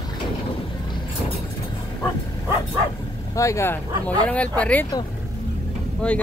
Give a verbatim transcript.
Oiga, como vieron el perrito. Oiga.